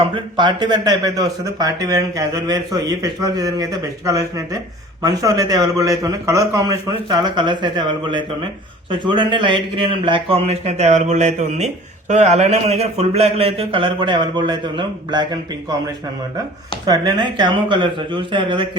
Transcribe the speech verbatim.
Complete party wear type అయితే వస్తుంది, party wear and casual wear. So ఈ festival season అయితే బెస్ట్ కలర్స్ అయితే మన స్టోర్లో అయితే అవైలబుల్ అయితే ఉన్నాయి. కలర్ కాంబినేషన్ చాలా కలర్స్ అయితే అవైలబుల్ అయితే ఉన్నాయి. సో చూడండి, light green and black combination అయితే అవైలబుల్ అయితే ఉంది. సో అలానే మన దగ్గర ఫుల్ బ్లాక్ లో అయితే కలర్ కూడా అవైలబుల్ అయితే ఉంది, బ్లాక్ అండ్ పింక్ కాంబినేషన్ అనమాట. సో అట్లనే క్యామో కలర్స్ చూస్తారు కదా,